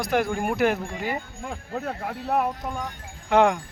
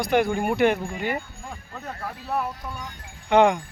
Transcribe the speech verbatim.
थोडी मोठी आहेत बघ रे. हा